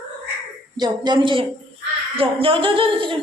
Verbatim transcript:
যাও যাও নিচে যাও যাও যাও যাও যাও নিচে যাও।